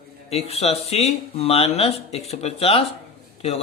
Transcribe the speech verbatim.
एक सौ अस्सी माइनस एक सौ पचास तो